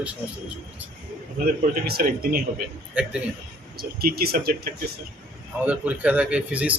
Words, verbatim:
সমস্ত কিছু করছে। আপনাদের পরীক্ষা কি স্যার একদিনই হবে? একদিনই হবে। স্যার কী কী সাবজেক্ট থাকছে স্যার? আমাদের পরীক্ষা থাকে ফিজিক্স,